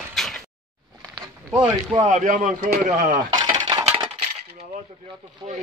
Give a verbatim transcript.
Poi qua abbiamo ancora, una volta tirato fuori